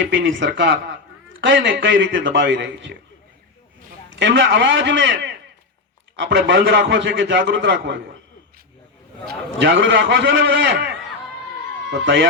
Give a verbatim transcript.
બીજેપીની સરકાર કઈ ને કઈ રીતે દબાવી રહી છે. એમના અવાજને આપણે બંધ રાખવો છે કે જાગૃત રાખવો છે? જાગૃત રાખવો છે ને બધા? તો તૈયાર